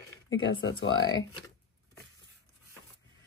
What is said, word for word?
I guess that's why.